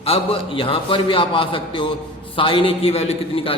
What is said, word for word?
अब यहाँ पर भी आप आ सकते हो, साइन ए की वैल्यू कितनी निकाल